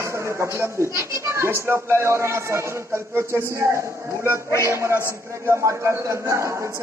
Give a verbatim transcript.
గట్లంది guest లోపల ఎవరైనా శత్రువులు కలిపి వచ్చేసి మూలకు పోయి ఏమైనా సీక్రెట్ గా మాట్లాడితే అందరికీ తెలిసి